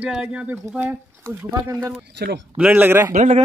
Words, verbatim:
यहाँ पे गुफा है, उस गुफा के अंदर चलो। ब्लड लग रहा है, ब्लड लग रहा है।